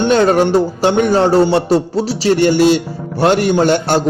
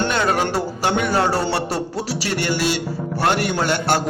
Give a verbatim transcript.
ಹನ್ನೆರಡರಂದು ತಮಿಳುನಾಡು ಮತ್ತು ಪುದುಚೇರಿಯಲ್ಲಿ ಭಾರೀ ಮಳೆ ಆಗುವ